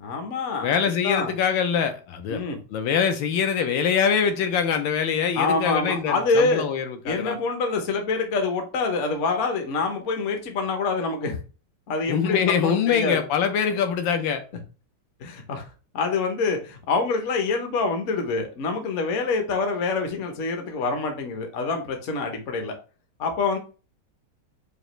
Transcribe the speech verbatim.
ஆமா. வேலை அதுதான். செய்யறதுக்காக இல்ல. அது ம். அந்த வேலை செய்யறத வேலையாவே வச்சிருக்காங்க அந்த வேலைய. எதுக்காகன்னா, ஆமாமா. இந்த அது சம்பள உயர்வுக்காக என்ன தான். போன்ற அந்த சில பேருக்கு அது ஒட்டாது. அது வராது. நாம போய் முயற்சி பண்ணா கூட அது நமக்கு அது எப்படி உண்மையே பண்ணணும்னு உண்மைங்க. தெரியாது. பல பேருக்கு அப்படித்தாங்க. அது வந்து அவங்களுக்கெல்லாம் இயல்பா வந்துடுது. நமக்கு இந்த வேலைய தவிர வேற விஷயங்கள் செய்யறதுக்கு வரமாட்டேங்குது. அதுதான் பிரச்சனை அடிப்படையில. அப்ப வந்து